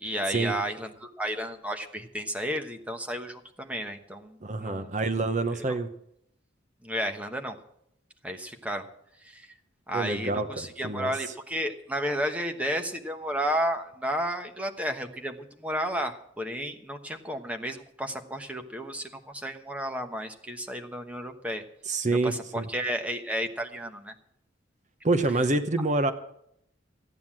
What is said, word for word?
E aí a Sim. Irlanda, a Irlanda do Norte pertence a eles, então saiu junto também, né? Então Aham. não, A Irlanda não ele não, saiu. é, a Irlanda não. Aí eles ficaram. Pô, Aí não legal, cara. Que conseguia morar ali, massa. porque na verdade a ideia seria morar na Inglaterra. Eu queria muito morar lá, porém não tinha como, né? Mesmo com passaporte europeu, você não consegue morar lá mais, porque eles saíram da União Europeia. Meu Sim, passaporte sim. é, é- é italiano, né? Poxa, mas entre morar